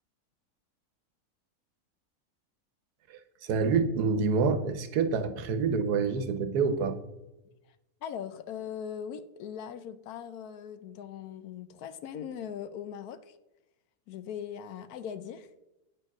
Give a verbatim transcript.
Salut, dis-moi, est-ce que tu as prévu de voyager cet été ou pas? Alors, euh, oui, là, je pars euh, dans trois semaines euh, au Maroc. Je vais à Agadir.